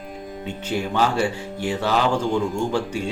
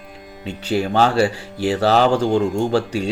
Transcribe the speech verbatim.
நிச்சயமாக ஏதாவது ஒரு ரூபத்தில்